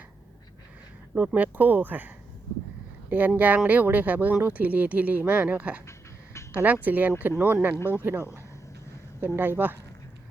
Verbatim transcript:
รถแมคโครค่ะเรียนยางเร็วเลยค่ะเบิ้งดูทีรีทีรีมากนะค่ะกำลังสิเรียนขึ้นโน่นนั่นเบิ้งพี่น้องเป็นใดบ่